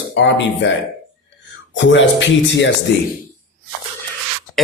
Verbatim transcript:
Army vet who has P T S D.